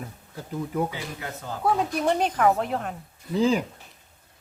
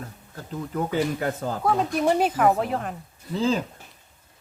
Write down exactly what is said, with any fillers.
กระตูโจกเป็นกระสอบก็มันจริงมันมีเข่าบ่อยู่หั่นนี่